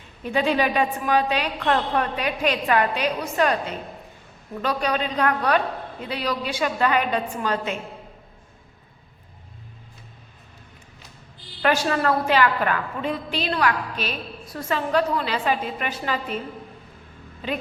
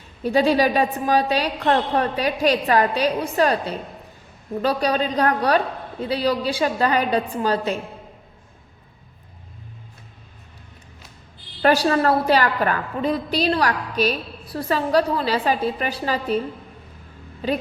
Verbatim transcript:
इथं दिलं डचमळते, खळखळते, ठेचाळते, उसळते. डोक्यावरील घागर, इथं योग्य शब्द आहे डचमळते. प्रश्न नऊ ते अकरा. पुढील तीन वाक्ये सुसंगत होण्यासाठी प्रश्नातील